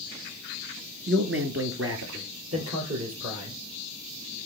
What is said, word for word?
The old man blinked rapidly, then conquered his pride.